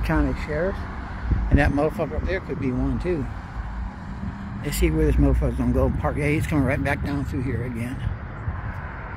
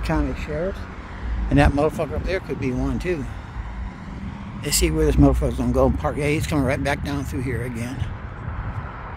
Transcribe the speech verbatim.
County Sheriff, and that motherfucker up there could be one too. Let's see where this motherfucker's gonna go. Park. Yeah, he's coming right back down through here again.